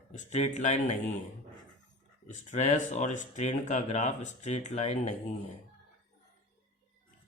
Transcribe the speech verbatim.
Straight line नहीं है। Stress और स्ट्रेन का ग्राफ स्ट्रेट लाइन नहीं है।